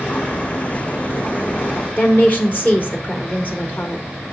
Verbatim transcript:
Damnation seized the crammed insolent heart.